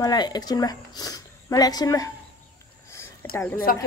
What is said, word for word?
मलाई एकछिनमा मलाई एकछिनमा यता हाल्दिनु